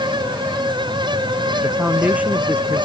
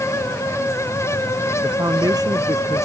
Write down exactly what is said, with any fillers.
The foundation of this